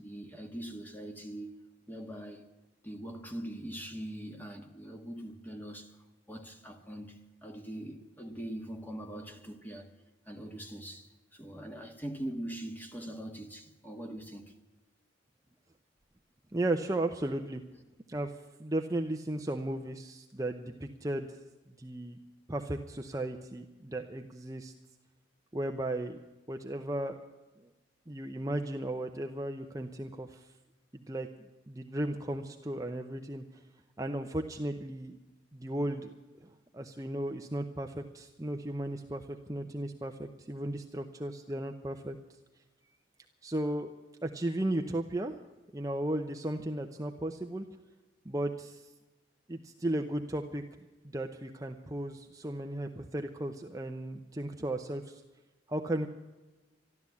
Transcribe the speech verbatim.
the ideal society whereby they walk through the history and were able to tell us what happened, how did they how did they even come about utopia and all those things. So and I think maybe we should discuss about it. Or what do you think? Yeah, sure, absolutely. I've definitely seen some movies that depicted the perfect society that exists, whereby whatever you imagine or whatever you can think of, it like the dream comes true and everything. And unfortunately, the world, as we know, is not perfect. No human is perfect. Nothing is perfect. Even the structures, they are not perfect. So achieving utopia in our world is something that's not possible, but it's still a good topic that we can pose so many hypotheticals and think to ourselves, how can